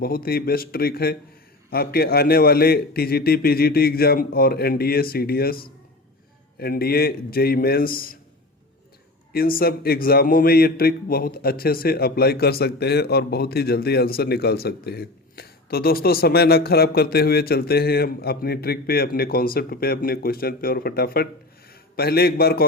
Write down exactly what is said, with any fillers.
बहुत ही best trick है। आपके आने वाले टीजीटी, पीजीटी एग्ज़ाम और NDA, CDS, NDA, JEE mains, इन सब एग्ज़ामों में ये ट्रिक बहुत अच्छे से अप्लाई कर सकते हैं और बहुत ही जल्दी आंसर निकाल सकते हैं। तो दोस्तों समय ना खराब करते हुए चलते हैं हम अपनी ट्रिक पे, अपने कॉन्सेप्ट पे, अपने क्वेश्चन पे और फटाफट पहले एक बार